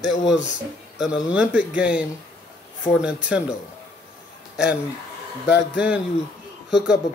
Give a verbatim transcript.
It was an Olympic game for Nintendo. And back then you hook up a